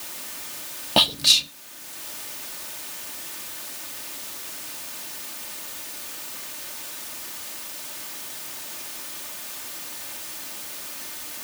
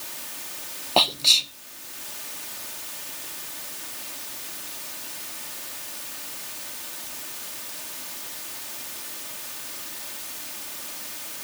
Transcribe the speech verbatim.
H.